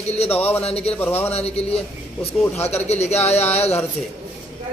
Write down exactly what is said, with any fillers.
के लिए, दवा बनाने के लिए, प्रभाव बनाने के लिए उसको उठा करके लेके आया आया घर से।